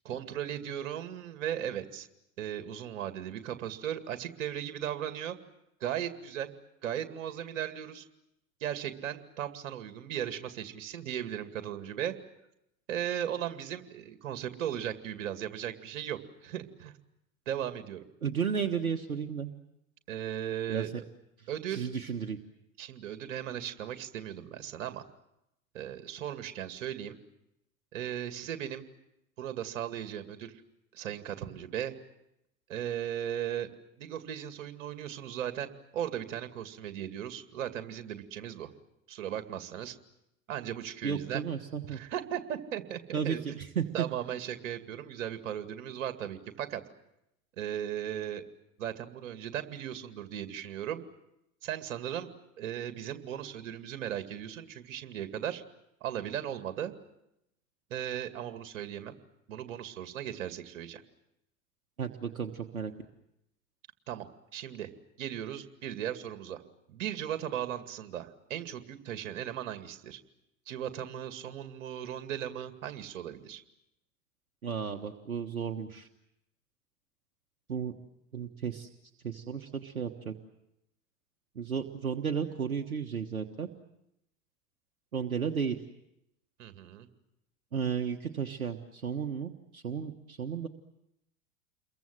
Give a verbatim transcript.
Kontrol ediyorum ve evet, e, uzun vadede bir kapasitör açık devre gibi davranıyor. Gayet güzel, gayet muazzam ilerliyoruz. Gerçekten tam sana uygun bir yarışma seçmişsin diyebilirim katılımcı Bey. E, olan bizim e, konsepte olacak gibi biraz yapacak bir şey yok. Devam ediyorum. Ödül neydi diye sorayım ben. E, Biraz he- ödül, sizi düşündüreyim. şimdi ödülü hemen açıklamak istemiyordum ben sana ama e, sormuşken söyleyeyim. E, size benim burada sağlayacağım ödül sayın katılımcı B. Ee, League of Legends oyununu oynuyorsunuz zaten. Orada bir tane kostüm hediye ediyoruz. Zaten bizim de bütçemiz bu. Kusura bakmazsanız. Anca bu çıkıyor Yok bizden. canım, estağfurullah. Tabii ki. Tamamen şaka yapıyorum. Güzel bir para ödülümüz var tabii ki. Fakat ee, zaten bunu önceden biliyorsundur diye düşünüyorum. Sen sanırım ee, bizim bonus ödülümüzü merak ediyorsun. Çünkü şimdiye kadar alabilen olmadı. Ee, ama bunu söyleyemem. Bunu bonus sorusuna geçersek söyleyeceğim. Hadi bakalım, çok merak ettim. Tamam. Şimdi geliyoruz bir diğer sorumuza. Bir cıvata bağlantısında en çok yük taşıyan eleman hangisidir? Cıvata mı, somun mu, rondela mı? Hangisi olabilir? Aa, bak bu zormuş. Bu, bunu test, test sonuçları şey yapacak. Zo- Rondela koruyucu yüzey zaten. Rondela değil. Hı hı. Ee, yükü taşıyan somun mu? Somun, somun da